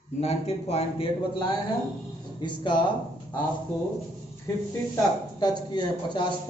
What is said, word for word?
नब्बे पॉइंट आठ बतलाए हैं। इसका आपको पचास तक टच किया है, पचास